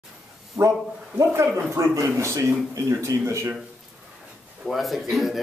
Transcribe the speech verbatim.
Rob, what kind of improvement have you seen in your team this year? Well, I think the